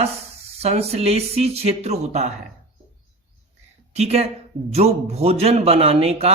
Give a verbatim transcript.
असंश्लेषी क्षेत्र होता है, ठीक है, जो भोजन बनाने का